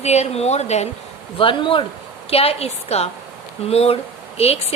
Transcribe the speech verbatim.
There more than one mod? क्या इसका mode एक से